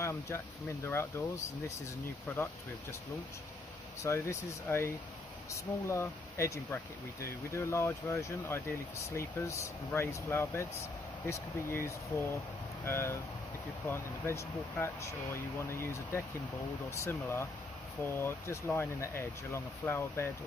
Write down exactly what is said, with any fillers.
I'm Jack from Indoor Outdoors, and this is a new product we've just launched. So this is a smaller edging bracket we do. We do a large version, ideally for sleepers and raised flower beds. This could be used for uh, if you're planting a vegetable patch, or you want to use a decking board or similar for just lining the edge along a flower bed